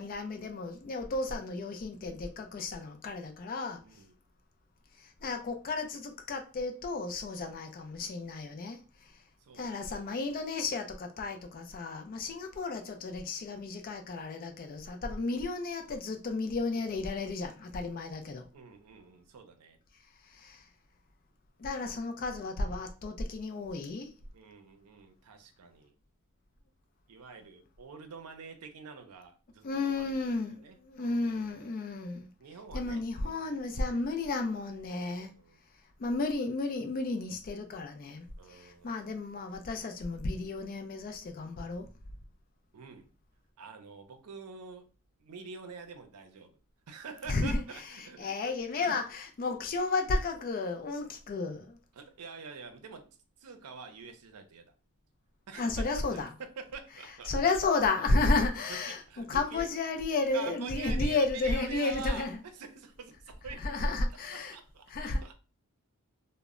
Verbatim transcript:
にだいめでもね、お父さんの用品店でっかくしたのは彼だから、だからこっから続くかっていうとそうじゃないかもしんないよね。だからさ、まあ、インドネシアとかタイとかさ、まあ、シンガポールはちょっと歴史が短いからあれだけどさ、多分ミリオネアってずっとミリオネアでいられるじゃん、当たり前だけど。うんうん、そうだね。だからその数は多分圧倒的に多い。うんうん、確かに。いわゆるオールドマネー的なのがずっと残ってるんだよね。うんうんうん。日本はね、でも日本はさ無理だもんね。まあ無理無理無理にしてるからね。まあでもまあ私たちもビリオネア目指して頑張ろう。うん。あの僕ミリオネアでも大丈夫。えー、夢は目標は高く大きく。いやいやいや、でも通貨は ユーエス じゃないと嫌だ。あ、そりゃそうだ。そりゃそうだ。カンボジアリエルリ, リエルリエルとか。